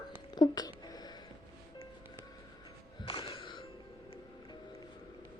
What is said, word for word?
Okay.